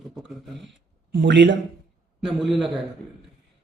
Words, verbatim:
पकडताना मुलीला नाही, मुलीला काय लागलं?